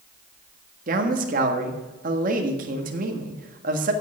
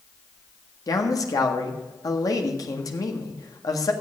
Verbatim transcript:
Down this gallery, a lady came to meet me, of such